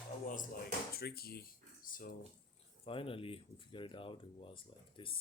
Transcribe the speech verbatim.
That was like tricky. So finally we figured it out. It was like this